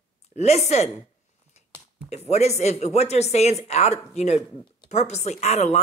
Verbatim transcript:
Listen, if what is if what they're saying is out, you know, purposely out of line.